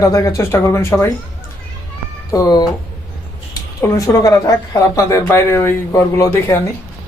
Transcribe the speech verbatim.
দেখার চেষ্টা করবেন সবাই। তো চলুন শুরু করা যাক, আর আপনাদের বাইরে ওই ঘরগুলো দেখে আনি।